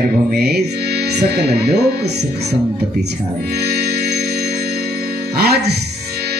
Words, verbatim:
में सकल लोक सुख संपत्ति छावे। आज